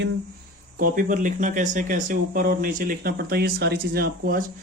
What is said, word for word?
copy पर लिखना कैसे कैसे ऊपर और नीचे लिखना पड़ता है, ये सारी चीज़ें आपको आज